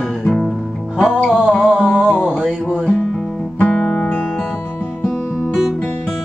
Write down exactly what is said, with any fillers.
Hollywood.